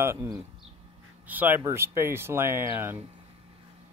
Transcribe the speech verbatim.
out in cyberspace land.